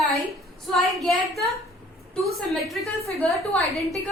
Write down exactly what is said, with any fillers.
So I get the two symmetrical figure, two identical